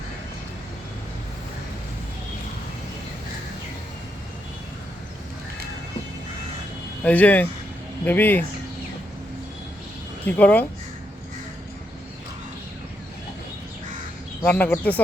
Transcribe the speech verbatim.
এই যে বেবি কি করো? রান্না করতেছ?